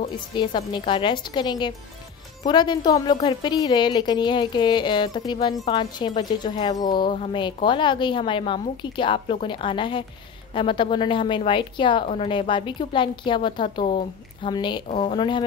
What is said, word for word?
तो इसलिए सब ने कहा रेस्ट करेंगे। पूरा दिन तो हम लोग घर पर ही रहे, लेकिन यह है कि तकरीबन पाँच छः बजे जो है वो हमें कॉल आ गई हमारे मामू की कि आप लोगों ने आना है। मतलब उन्होंने हमें इनवाइट किया, उन्होंने बारबेक्यू प्लान किया हुआ था, तो हमने उन्होंने हमें